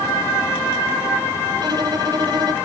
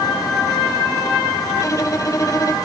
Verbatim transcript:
(no speech)